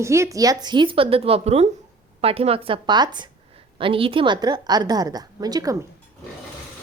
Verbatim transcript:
ही याच हीच पद्धत वापरून पाठीमागचा पाच आणि इथे मात्र अर्धा अर्धा म्हणजे कमी.